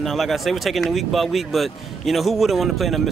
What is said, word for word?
Now, like I say, we're taking it week by week, but, you know, who wouldn't want to play in a